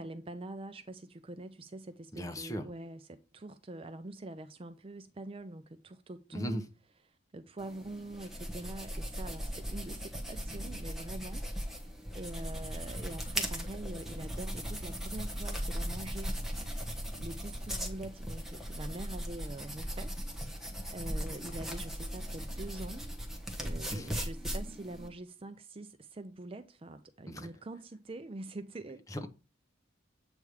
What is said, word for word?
l'empanada, je sais pas si tu connais, tu sais, cette espèce Bien de, sûr. ouais, cette tourte. Alors nous, c'est la version un peu espagnole, donc euh, tourte au thon, Mhm. euh, poivron, et cetera. Et ça, alors, c'est une de ses passions, mais vraiment. Et, euh, et après, pareil, euh, il adore. Écoute, la première fois qu'il a mangé les couscous boulettes donc, que ma mère avait euh, refait, euh, il avait, je sais pas, peut-être deux ans. Euh, je sais pas s'il a mangé cinq, six, sept boulettes, enfin, t- une quantité, mais c'était Non.